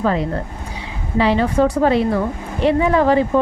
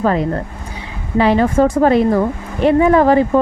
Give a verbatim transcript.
പറയുന്നത്. Nine of sorts പറയുന്നു, എന്നാൽ അവർ ഇപ്പോൾ